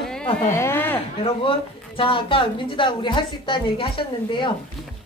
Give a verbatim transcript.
네. 여러분, 자, 아까 민주당 우리 할 수 있다는 얘기 하셨는데요.